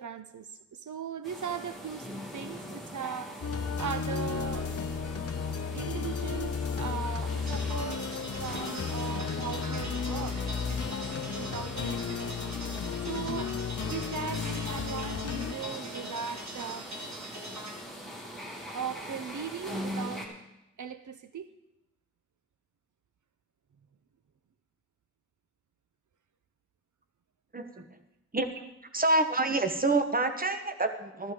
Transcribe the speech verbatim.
Francis. So these are the few things which are, are the individuals uh, proposed from uh, mountain work, using mountain. So with that advantages that uh, of the living without electricity. Yes. So, uh, yes, so Bajai, uh,